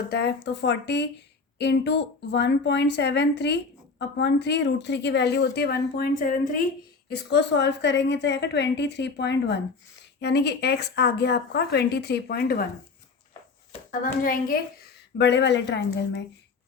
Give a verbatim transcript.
होता है, तो forty into one point seven three upon three, root three की वैल्यू होती है वन पॉइंट सेवन थ्री। इसको सॉल्व करेंगे तो आएगा ट्वेंटी थ्री पॉइंट वन, यानी कि x आ गया आपका ट्वेंटी थ्री पॉइंट वन। अब हम जाएंगे बड़े वाले ट्राइंगल में।